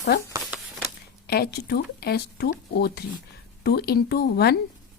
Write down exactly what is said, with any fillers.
H two S two O three, two into one